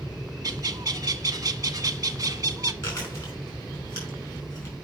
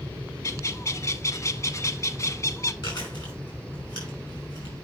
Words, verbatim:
(no speech)